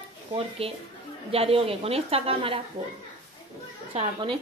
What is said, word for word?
porque ya digo que con esta cámara, pues, o sea, con esta